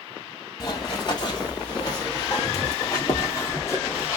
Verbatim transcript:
(no speech)